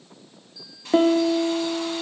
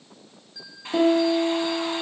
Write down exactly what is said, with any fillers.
(no speech)